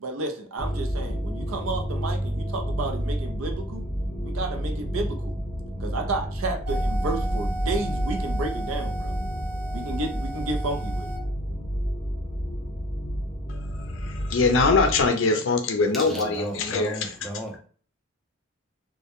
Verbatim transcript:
But listen, I'm just saying, when you come off the mic and you talk about it making biblical, we gotta make it biblical. Cause I got chapter and verse for days. We can break it down, bro. We can get we can get funky with it. Yeah, no, I'm not trying to get funky with nobody no, over here. Don't.